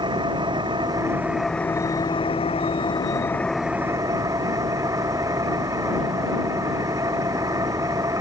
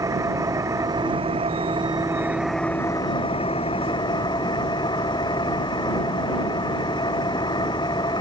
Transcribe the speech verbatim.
(no speech)